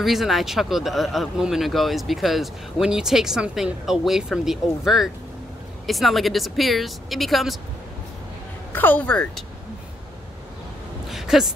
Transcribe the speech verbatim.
The reason I chuckled a, a moment ago is because when you take something away from the overt, it's not like it disappears, it becomes covert. Because